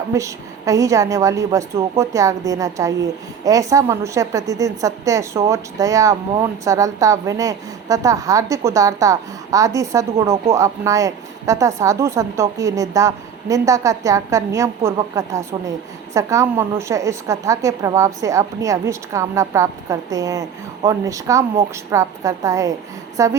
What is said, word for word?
कही जाने वाली वस्तुओं को त्याग देना चाहिए। ऐसा मनुष्य प्रतिदिन सत्य, शौच, दया, मौन, सरलता, विनय तथा हार्दिक उदारता आदि सद्गुणों को अपनाए तथा साधु संतों की निंदा निंदा का त्याग कर नियम पूर्वक कथा सुने। सकाम मनुष्य इस कथा के प्रभाव से अपनी अभिष्ट कामना प्राप्त करते हैं और निष्काम मोक्ष प्राप्त करता है। सभी